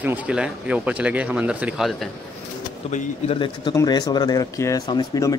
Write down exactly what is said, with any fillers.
मुश्किल है। ये ऊपर चले गए, हम अंदर से दिखा देते हैं। तो भाई इधर देख सकते हो तुम, रेस वगैरह दे रखी है, सामने स्पीडोमीटर